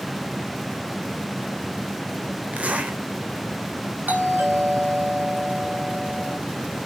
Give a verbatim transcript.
(no speech)